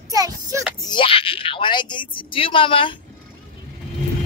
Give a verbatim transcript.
Just shoot. Yeah, what are you going to do, Mama?